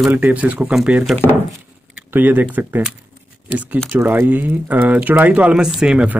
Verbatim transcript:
वाले टेप से इसको कंपेयर करता हूँ तो ये देख सकते हैं इसकी चौड़ाई चौड़ाई तो ऑलमोस्ट सेम है फ्रेंड।